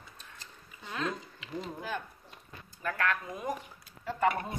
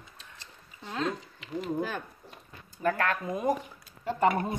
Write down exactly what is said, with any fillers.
หูหมูแล้วกากหมูแล้วตำหู